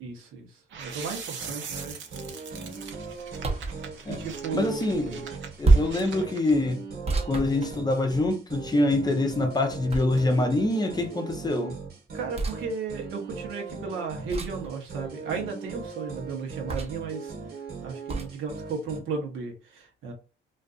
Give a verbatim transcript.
Isso, isso. Mas o mais importante, né? É, tipo... Mas assim, eu lembro que quando a gente estudava junto, tu tinha interesse na parte de biologia marinha, o que aconteceu? Cara, porque eu continuei aqui pela região norte, sabe? Ainda tenho um sonho da biologia marinha, mas acho que, digamos que foi para um plano B. Né?